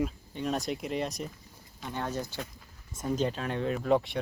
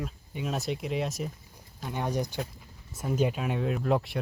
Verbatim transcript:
રીંગણા શેકી રહ્યા છે અને આજે સંધ્યા ટાણે બ્લોક